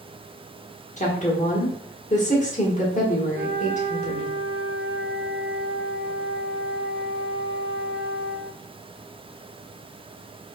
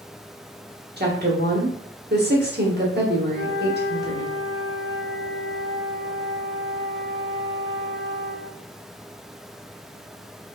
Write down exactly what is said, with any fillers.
Chapter one, the sixteenth of February, eighteen thirty.